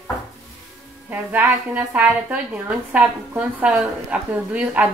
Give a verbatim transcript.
Rezar aqui nessa área todinha, onde sabe, quando a